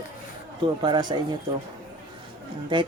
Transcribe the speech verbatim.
to para sa inyo to. Kahit